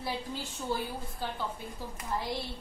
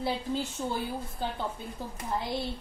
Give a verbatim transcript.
Let me show you उसका topping. तो भाई